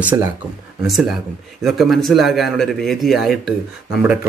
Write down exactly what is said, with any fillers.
മനസ്സിലാക്കും മനസ്സിലാകും ഇതൊക്കെ മനസ്സിലാകാനുള്ളൊരു വേദിയായിട്ട് നമ്മുടെ